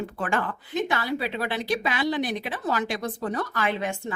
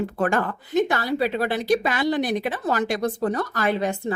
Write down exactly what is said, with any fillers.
కూడా తాలింపు పెట్టుకోవడానికి ప్యాన్లో నేను ఇక్కడ వన్ టేబుల్ స్పూన్ ఆయిల్ వేస్తున్నాను.